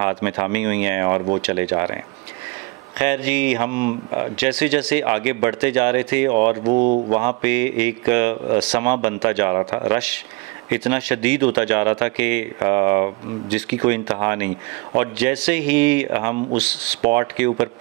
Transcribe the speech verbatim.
हाथ में थामी हुई हैं और वो चले जा रहे हैं। खैर जी, हम जैसे जैसे आगे बढ़ते जा रहे थे और वो वहाँ पे एक समा बनता जा रहा था, रश इतना शदीद होता जा रहा था कि जिसकी कोई इंतहा नहीं। और जैसे ही हम उस स्पॉट के ऊपर